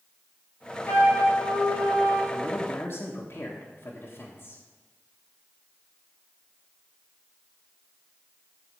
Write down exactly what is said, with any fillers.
The little garrison prepared for the defense.